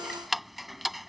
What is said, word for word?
(no speech)